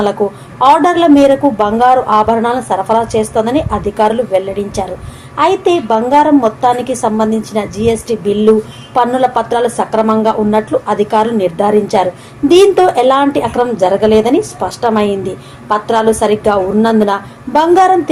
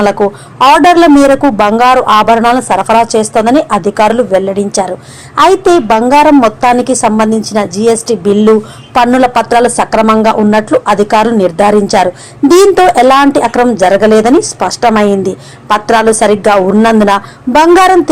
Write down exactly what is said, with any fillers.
ఆర్డర్ల మేరకు బంగారు ఆభరణాలను సరఫరా చేస్తోందని అధికారులు వెల్లడించారు. అయితే బంగారం మొత్తానికి సంబంధించిన జీఎస్టీ బిల్లు, పన్నుల పత్రాలు సక్రమంగా ఉన్నట్లు అధికారులు నిర్ధారించారు. దీంతో ఎలాంటి అక్రమం జరగలేదని స్పష్టమైంది. పత్రాలు సరిగ్గా ఉన్నందున బంగారం